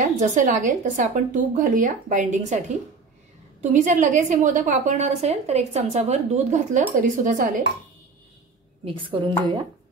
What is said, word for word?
जसं लागेल तसं आपण तूप घालूया बाइंडिंगसाठी. तुम्ही जर लगेच हे मोदक वापरणार असेल तर एक चमचाभर दूध घातलं तरी सुद्धा चालेल. मिक्स करून घेऊया.